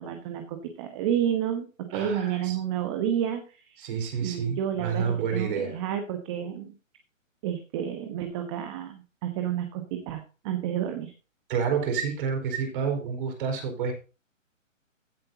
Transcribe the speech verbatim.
tomarte una copita de vino, ¿ok? Ah, Mañana es un nuevo día sí, sí, y sí, yo la me has verdad que dado te buena tengo que idea. dejar porque este, me toca hacer unas cositas antes de dormir. Claro que sí, claro que sí, Pau, un gustazo, pues.